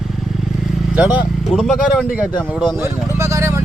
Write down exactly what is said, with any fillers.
ചേട്ടാ കുടുംബക്കാരെ വണ്ടി കയറ്റാമോ ഇവിടെ വന്നു കഴിഞ്ഞാൽ?